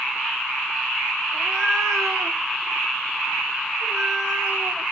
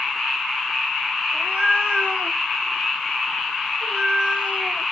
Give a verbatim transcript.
(no speech)